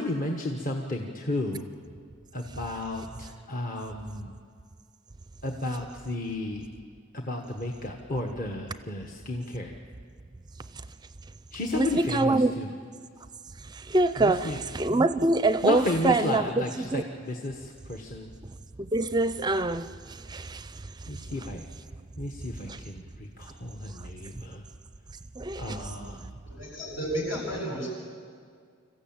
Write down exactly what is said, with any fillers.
You mentioned something too about um, about the about the makeup or the the skincare. She's must be Kawan. Yeah, it must be an old friend. Lah, like she's like business person. Business. Um. Let me see if I let me see if I can recall her name. Uh, the makeup artist.